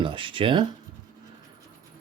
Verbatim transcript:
piętnaście.